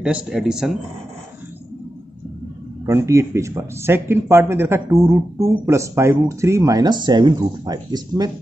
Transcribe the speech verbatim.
Test addition अट्ठाईस page पर। Second part में देखा to root two plus five root three minus seven root five. इसमें